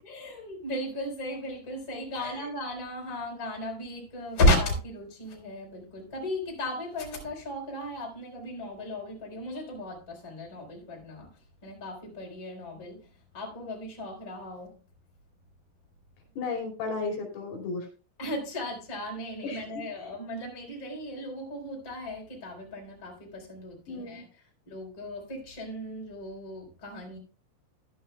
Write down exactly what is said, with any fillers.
बिल्कुल सही, बिल्कुल सही। गाना गाना, हाँ, गाना भी एक आपकी रुचि है, बिल्कुल। कभी किताबें पढ़ने का शौक रहा है? आपने कभी नॉवल-वॉवल पढ़ी हो? मुझे तो बहुत पसंद है नॉवल पढ़ना, मैंने काफ़ी पढ़ी है नॉवल। आपको कभी शौक रहा हो? नहीं, पढ़ाई से तो दूर। अच्छा, अच्छा। नहीं, नहीं, मैंने अ, मतलब मेरी रही है, लोगों को होता है, किताबें पढ़ना काफ़ी पसंद होती हैं। हुँ। लोग फ़िक्शन जो कहानी